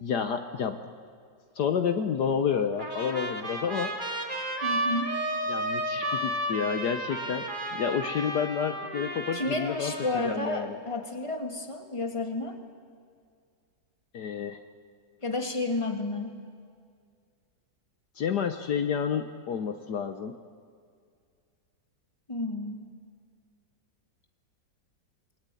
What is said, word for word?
Ya ya sonra dedim ne oluyor ya falan oldum biraz ama Hı hı. ya müthiş bir histi ya gerçekten. Ya o şiiri ben artık böyle koparıp cebimde falan Kiminmiş bu taşıyacağım arada? yani. Hatırlıyor musun yazarını? Ee, Ya da şiirin adını? Cemal Süreyya'nın olması lazım. Hmm.